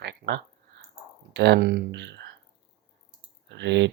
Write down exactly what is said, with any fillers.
back na, then rate